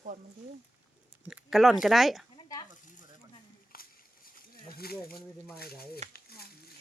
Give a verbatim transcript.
ปวดมันดีกระหล่อนก็ได้บางทีเลยมันไม่ได้ไม้ได้